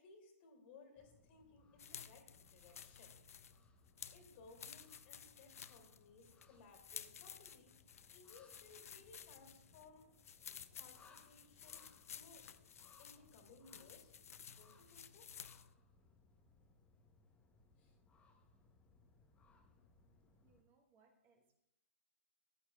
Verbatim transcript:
At least the world is thinking in the right direction. If governments and tech companies collaborate properly, E Vs can really transform transportation growth in the coming years. Don't you think so? You know what else